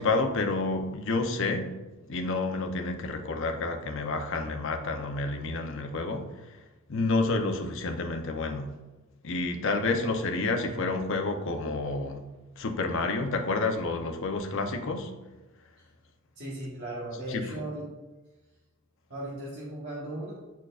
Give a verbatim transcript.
Enfado, pero yo sé, y no me lo tienen que recordar cada que me bajan, me matan o me eliminan en el juego, no soy lo suficientemente bueno. Y tal vez lo sería si fuera un juego como Super Mario. ¿Te acuerdas lo- los juegos clásicos? Sí, sí, claro. De Si fu- hecho, ahorita, ahorita estoy jugando uno.